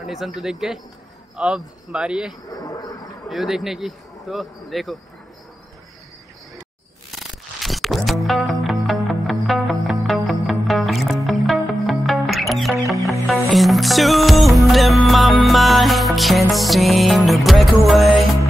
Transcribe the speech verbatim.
Condition तो देख के अब बारी है व्यू देखने की, तो देखो। Entombed in my mind, can't seem to break away.